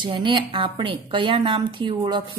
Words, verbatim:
જેને આપણે કયા નામથી ઓળખીએ